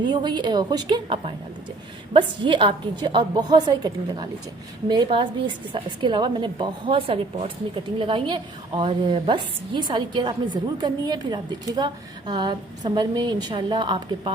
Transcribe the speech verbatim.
हो गई खुश्क है, आप पानी डाल दीजिए। बस ये आप कीजिए और बहुत सारी कटिंग लगा लीजिए। मेरे पास भी इसके, इसके अलावा मैंने बहुत सारे पॉट्स में कटिंग लगाई है और बस ये सारी केयर आपने ज़रूर करनी है। फिर आप देखिएगा समर में इंशाल्लाह आपके पास